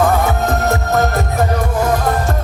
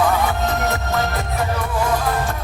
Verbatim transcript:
(no speech)